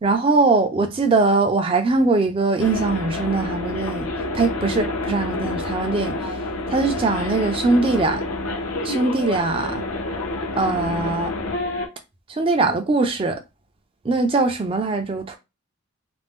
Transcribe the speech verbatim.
然后我记得我还看过一个印象很深的韩国电影，呸，不是不是韩国电影，台湾电影，它是讲那个兄弟俩，兄弟俩，呃，兄弟俩的故事，那叫什么来着？